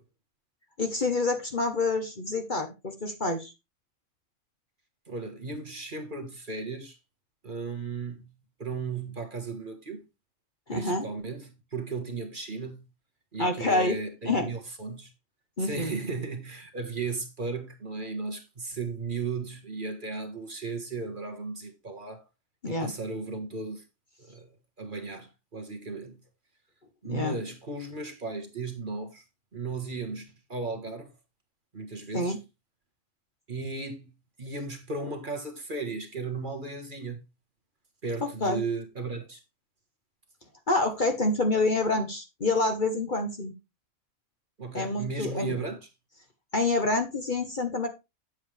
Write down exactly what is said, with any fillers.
E que sítios é que costumavas visitar com os teus pais? Olha, íamos sempre de férias, hum, para um para a casa do meu tio, Aham. principalmente, porque ele tinha piscina e Ok. aquilo é em Mil Fontes. Sim, Uhum. havia esse parque, não é? E nós, sendo miúdos e até à adolescência, adorávamos ir para lá e Yeah, passar o verão todo, eh, a banhar, basicamente. yeah. Mas com os meus pais, desde novos, nós íamos ao Algarve, muitas vezes, Sim. e íamos para uma casa de férias, que era numa aldeiazinha, perto Ok. de Abrantes. Ah, ok, tenho família em Abrantes. Ia lá de vez em quando, sim. Ok? É muito. Mesmo em Em, Abrantes? em Abrantes e em Santa Maria.